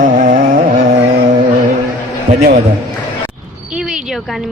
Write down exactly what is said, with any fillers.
ధన్యవాదాలు. ఈ వీడియో కానీ